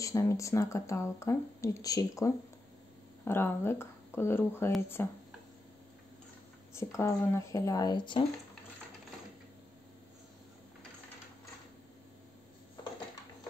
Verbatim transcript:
Міцна каталка від Чіко, равлик, коли рухається, цікаво нахиляється.